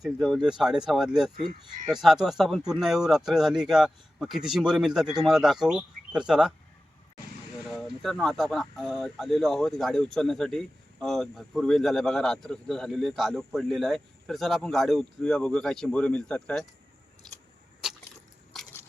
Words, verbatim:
असतील, जवळजवळ साडेसहा वाजले असतील. तर सात वाजता आपण पुन्हा येऊ. रात्र झाली का मग किती शिंबोरे मिळतात ते तुम्हाला दाखवू. तर चला. तर मित्रांनो आता आपण आलेलो आहोत गाडी उचलण्यासाठी. भरपूर वेळ झाला बघा, रात्रसुद्धा झालेली आहे, कालोख पडलेला आहे. तर चला आपण गाडी उचलूया, बघूया काय चिंबोरे मिळतात काय.